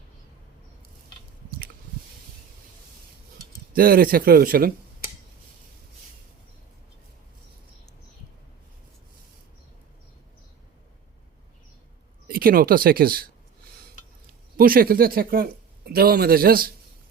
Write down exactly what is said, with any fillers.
Değeri tekrar ölçelim. iki nokta sekiz. Bu şekilde tekrar devam edeceğiz.